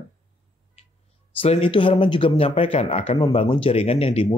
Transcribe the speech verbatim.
Selain itu, Herman juga menyampaikan akan membangun jaringan yang dimulai